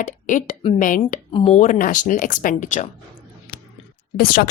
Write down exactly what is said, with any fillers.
it meant more national expenditure. Destruction